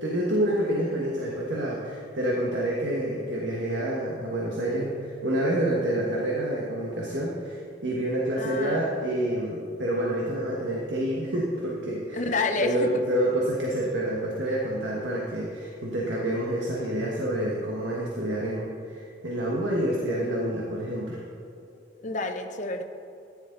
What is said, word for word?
Yo yo tuve una pequeña experiencia, después te la te la contaré que que viajé a a Buenos Aires una vez durante la carrera de comunicación y vi una clase allá, Ajá. y, pero bueno, ahorita me voy a tener que ir porque Dale. tengo tengo cosas que hacer, pero después te voy a contar para que intercambiemos esas ideas sobre cómo es estudiar en en la UBA y estudiar en la UNA, por ejemplo. Dale, chévere.